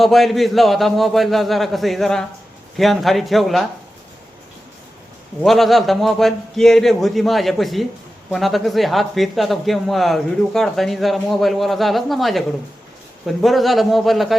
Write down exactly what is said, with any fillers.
mobile भिजला होता, मोबाईलला जरा कसं आहे जरा फॅन खाली ठेवला, ओला झाला मोबाईल, केअर बॅग होती माझ्यापाशी, पण आता कसं आहे हात फिरत आता व्हिडिओ काढताना जरा मोबाईल ओला झालाच ना माझ्याकडून, पण बरं झालं मोबाईलला काय